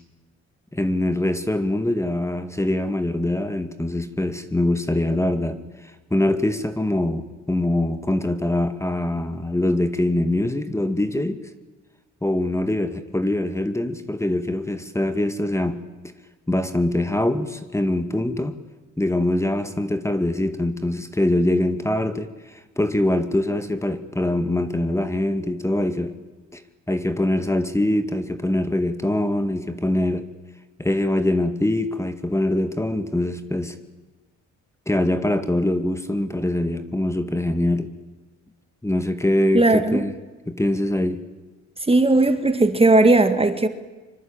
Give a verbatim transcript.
En el resto del mundo ya sería mayor de edad, entonces pues me gustaría, la verdad, un artista como, como contratar a, a los de Kine Music, los D Js, o un Oliver, Oliver Heldens, porque yo quiero que esta fiesta sea bastante house en un punto, digamos ya bastante tardecito, entonces que ellos lleguen tarde, porque igual tú sabes que para, para mantener a la gente y todo hay que, hay que poner salsita, hay que poner reggaetón, hay que poner eh, vallenatico, hay que poner de todo, entonces pues que haya para todos los gustos me parecería como súper genial. No sé qué, qué, Claro, te, qué pienses ahí. sí, obvio, porque hay que variar, hay que